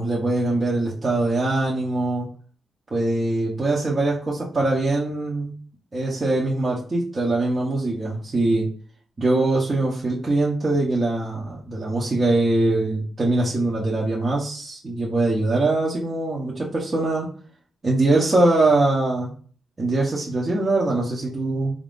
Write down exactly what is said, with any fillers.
le puede cambiar el estado de ánimo, puede, puede hacer varias cosas para bien ese mismo artista, la misma música. Sí, yo soy un fiel creyente de que la, de la música eh, termina siendo una terapia más y que puede ayudar a, así como a muchas personas en diversas, en diversas situaciones, la verdad. No sé si tú